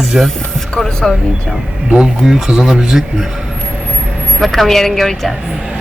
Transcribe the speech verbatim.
Güzel. Skoru söyleyeceğim. Dolguyu kazanabilecek mi? Bakalım yarın göreceğiz.